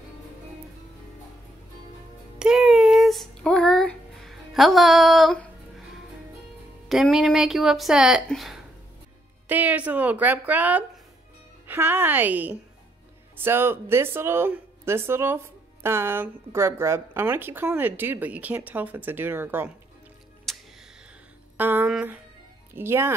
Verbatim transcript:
There he is. Or her. Hello. Didn't mean to make you upset. There's a little grub grub. Hi. So this little, this little uh, grub grub, I want to keep calling it a dude, but you can't tell if it's a dude or a girl. Um, yeah.